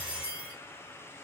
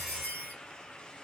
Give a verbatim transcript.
(no speech)